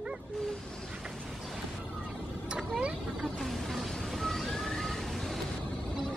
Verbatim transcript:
赤ちゃんだ。